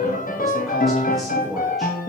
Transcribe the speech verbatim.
was the constant C voltage.